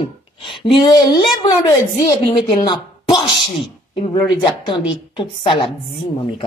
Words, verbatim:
Li relève blanc de Dieu et puis il mette dans poche li. Et puis blanc de Dieu attendait tout ça la dit maman.